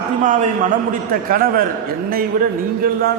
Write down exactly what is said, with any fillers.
ஃபாத்திமாவை மணமுடித்த கணவர், என்னை விட நீங்கள் தான்